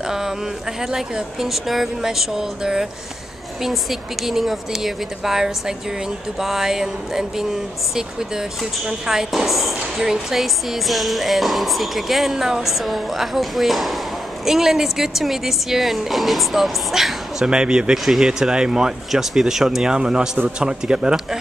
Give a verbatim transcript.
Um, I had like a pinched nerve in my shoulder, been sick beginning of the year with the virus, like during Dubai, and, and been sick with a huge bronchitis during clay season, and been sick again now. So I hope we England is good to me this year and, and it stops. So maybe a victory here today might just be the shot in the arm, a nice little tonic to get better?